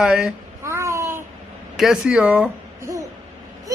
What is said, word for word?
हाय हाय, कैसी हो?